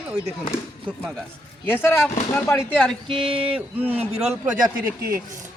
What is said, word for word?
ওই দেখুন শুকনা গাছ। এছাড়া আপনার বাড়িতে আরেকটি বিরল প্রজাতির একটি